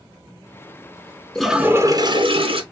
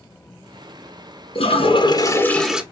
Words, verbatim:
(no speech)